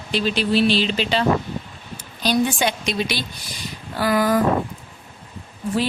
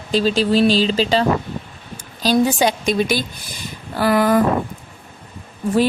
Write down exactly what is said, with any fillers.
activity we need beta. In this activity uh, we